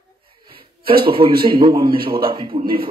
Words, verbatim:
First of all, you say no one mention other people's name.